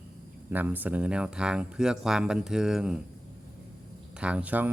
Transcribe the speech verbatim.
นำเสนอแนวทางเพื่อความบันเทิงทางช่อง